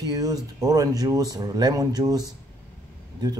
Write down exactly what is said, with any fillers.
infused orange juice or lemon juice due to